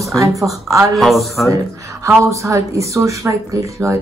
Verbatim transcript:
Einfach alles. Haushalt. Haushalt ist so schrecklich, Leute.